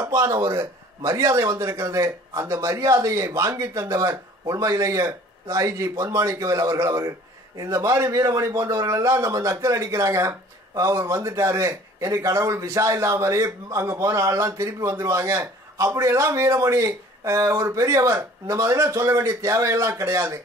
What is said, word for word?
சிறப்பான ஒரு மரியாதை வந்திருக்கிறது. அந்த மரியாதையை வாங்கி தந்தவர் உண்மையிலேயே ஐஜி பொன்மாணிக்கவேல் அவர்கள். அவர்கள் இந்த மாதிரி வீரமணி போன்றவர்கள் எல்லாம் நம்ம நக்கல் அடிக்கிறாங்க. அவர் வந்துட்டாரு, எனக்கு கடவுள் விசா இல்லாமலேயே அங்கே போன ஆள்லாம் திருப்பி வந்துடுவாங்க, அப்படியெல்லாம் வீரமணி ஒரு பெரியவர், இந்த மாதிரிலாம் சொல்ல வேண்டிய தேவையெல்லாம் கிடையாது.